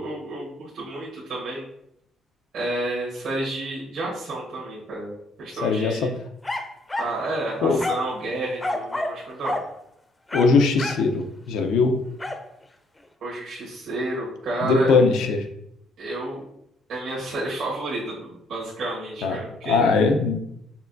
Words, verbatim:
eu, eu curto muito também é, séries de, de ação também, cara. Questão Série de ação. de ah, é, O, ação, guerra e tudo. Eu acho muito da hora. o Justiceiro, já viu? O Justiceiro, The cara, Punisher. eu. É minha série favorita, basicamente, cara. Ah, Porque ah, é?